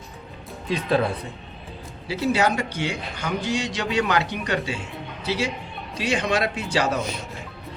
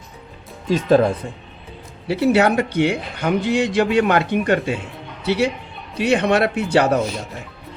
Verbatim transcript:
इस तरह से। लेकिन ध्यान रखिए हम जी ये जब ये मार्किंग करते हैं, ठीक है, तो ये हमारा पीस ज़्यादा हो जाता है।